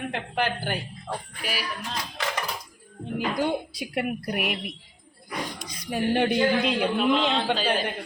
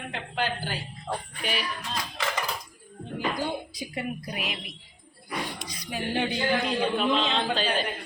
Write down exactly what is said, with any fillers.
pepper dry. Okay. This is chicken gravy. Smell yummy.